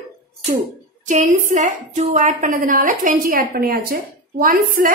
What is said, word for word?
two. tens ல two add பண்ணதுனால twenty add பண்ணியாச்சு. ones ல